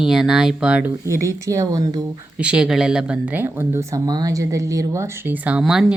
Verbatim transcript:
ನಾಯ್ಪಾಡು ಈ ರೀತಿಯ ಒಂದು ವಿಷಯಗಳೆಲ್ಲ ಬಂದರೆ ಒಂದು ಸಮಾಜದಲ್ಲಿರುವ ಶ್ರೀ ಸಾಮಾನ್ಯ